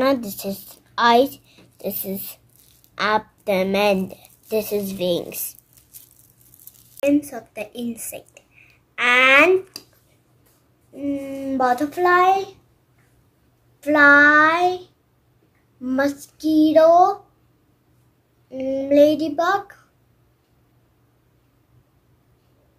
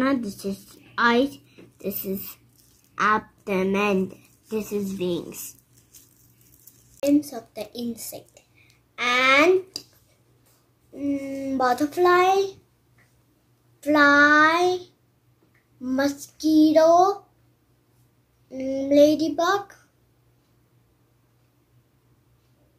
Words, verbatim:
This is eyes. This is abdomen. This is wings. Limbs of the insect. And mm, butterfly, fly, mosquito, mm, ladybug,